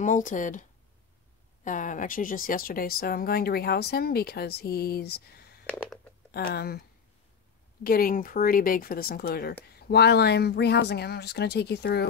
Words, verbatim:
molted, uh, actually just yesterday, so I'm going to rehouse him because he's um, getting pretty big for this enclosure. While I'm rehousing him, I'm just going to take you through